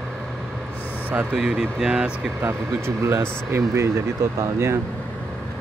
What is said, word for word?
Satu unitnya sekitar tujuh belas M B, jadi totalnya